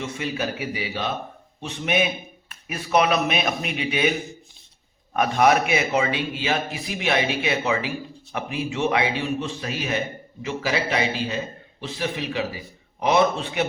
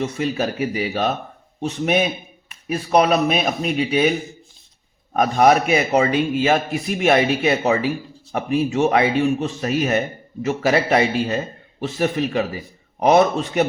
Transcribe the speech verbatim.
जो फिल करके देगा उसमें इस कॉलम में अपनी डिटेल आधार के अकॉर्डिंग या किसी भी आईडी के अकॉर्डिंग अपनी जो आईडी उनको सही है, जो करेक्ट आईडी है, उससे फिल कर दे और उसके